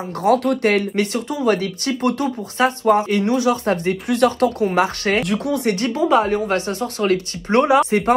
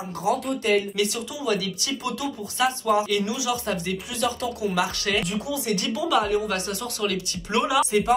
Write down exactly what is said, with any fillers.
un grand hôtel. Mais surtout, on voit des petits poteaux pour s'asseoir. Et nous, genre, ça faisait plusieurs temps qu'on marchait. Du coup, on s'est dit, bon bah allez, on va s'asseoir sur les petits plots là. C'est pas